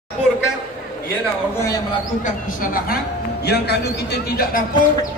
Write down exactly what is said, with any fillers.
Laporkan ialah orang yang melakukan kesalahan, yang kalau kita tidak lapor